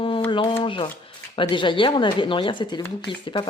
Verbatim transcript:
L'ange. Bah déjà hier, on avait... Non, hier, c'était le bouquet, c'était pas pareil.